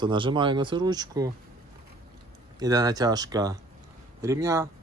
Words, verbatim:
То нажимаю на цю ручку, іде натяжка рівня.